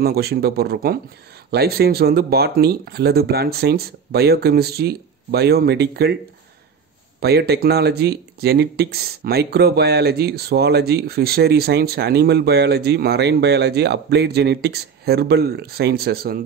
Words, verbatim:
தான் question paper இருக்கும். Life science வந்து பாட்னி அல்லது plant science, biochemistry, biomedical, biotechnology, genetics, microbiology, zoology, fishery science, animal biology, marine biology, applied genetics, herbal sciences வந்து